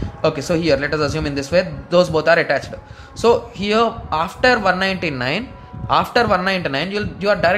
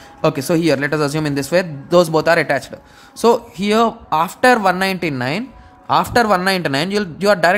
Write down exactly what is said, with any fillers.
Okay, so here let us assume in this way those both are attached. So here after one ninety-nine, after one ninety-nine, you'll you are direct